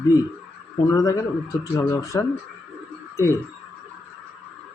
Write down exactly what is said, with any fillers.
B. পনেরো দাগের উত্তরটি হবে অপশান এ।